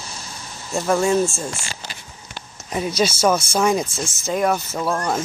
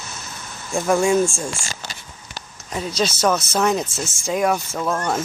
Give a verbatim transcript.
the Valenzas. And I just saw a sign that says, stay off the lawn.